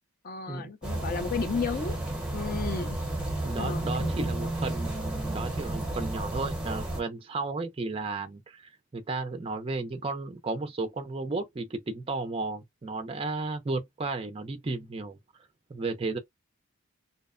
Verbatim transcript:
Ờ, Ừm. cũng, gọi là, một cái điểm nhấn. Ừm. Đó Ờ. đó chỉ là một phần đó chỉ là một phần nhỏ thôi. Ờ, phần sau ấy thì là người ta sẽ nói về những con có một số con robot vì cái tính tò mò, nó đã vượt qua để nó đi tìm hiểu về thế gi